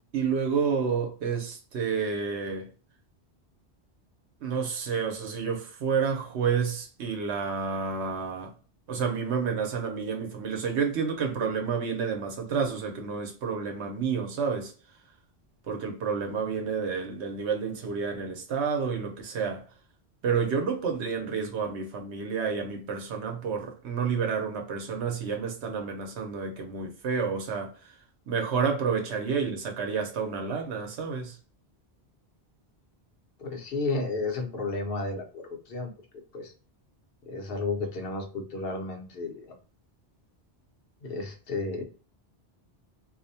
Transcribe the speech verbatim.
Y luego, este, no sé, o sea, si yo fuera juez y la... O sea, a mí me amenazan a mí y a mi familia. O sea, yo entiendo que el problema viene de más atrás, o sea, que no es problema mío, ¿sabes? Porque el problema viene del, del nivel de inseguridad en el Estado y lo que sea. Pero yo no pondría en riesgo a mi familia y a mi persona por no liberar a una persona si ya me están amenazando de que muy feo. O sea, mejor aprovecharía y le sacaría hasta una lana, ¿sabes? Pues sí, es el problema de la corrupción, porque pues es algo que tenemos culturalmente, este,